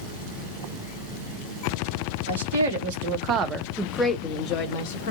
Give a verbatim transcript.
I stared at Mister Macabre, who greatly enjoyed my surprise.